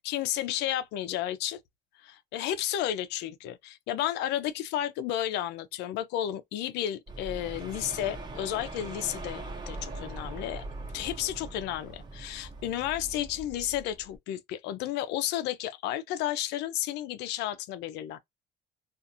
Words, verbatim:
Kimse bir şey yapmayacağı için. E, hepsi öyle çünkü. Ya ben aradaki farkı böyle anlatıyorum. Bak oğlum, iyi bir e, lise, özellikle lisede de çok önemli. Hepsi çok önemli. Üniversite için lise de çok büyük bir adım ve o sıradaki arkadaşların senin gidişatını belirler.